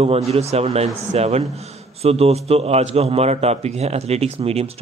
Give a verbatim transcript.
One zero seven nine seven. सो दोस्तों आज का हमारा टॉपिक है एथलेटिक्स मीडियम